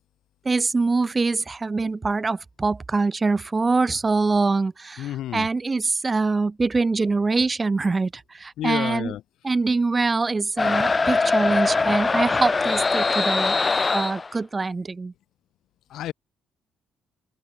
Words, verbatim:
These movies have been part of pop culture for so long, Hmm. and it's uh, between generation, right? Yeah, And yeah. ending well is a big challenge, and I hope they stick to the uh, good landing. I